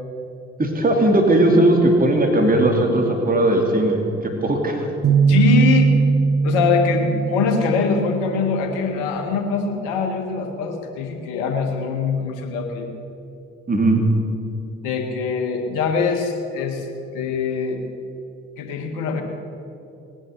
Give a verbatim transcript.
Estaba viendo que ellos son los que ponen a cambiar las letras afuera del cine. Qué poca. Sí, o sea, de que una escalera y los van cambiando. Aquí, a una plaza, ya, ya es de las plazas que te dije que, ah, me hace un comercio de Outlet. Uh-huh. De que ya ves, este, que te dije que una